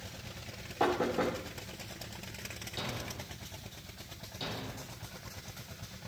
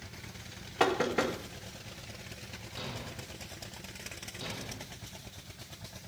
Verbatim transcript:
(no speech)